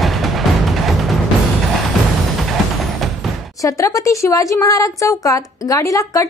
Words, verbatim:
छत्रपती शिवाजी महाराज चौकात गाडीला कट